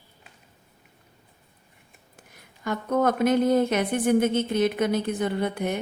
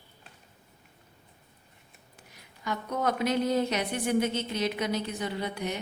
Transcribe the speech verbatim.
आपको अपने लिए एक ऐसी ज़िंदगी क्रिएट करने की ज़रूरत है